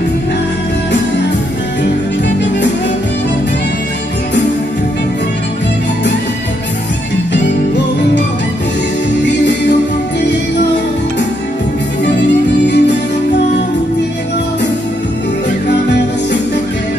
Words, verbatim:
(no speech)